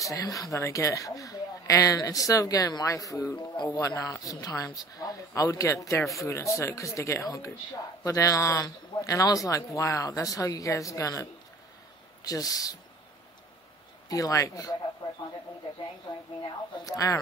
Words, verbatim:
same that I get. And instead of getting my food or whatnot, sometimes I would get their food instead because they get hungry. But then, um, and I was like, wow, that's how you guys are gonna just be like, I don't know.